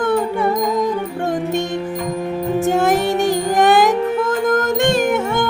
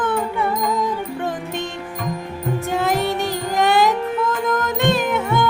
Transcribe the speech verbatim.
মোর প্রতি যাইনি এখনো নেহা